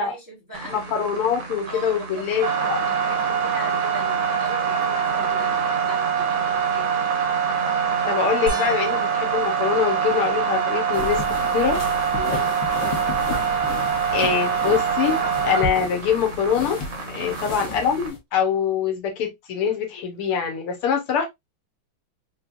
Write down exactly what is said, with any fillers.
مكرونات وكده وبالليل. طب اقول لك بقى بما انك بتحبي المكرونه والجبنه اقول لك على طريقه النسك خطيره. إيه بصي انا بجيب مكرونه إيه طبعا قلم او سباكيتي اللي انت بتحبيه يعني، بس انا الصراحه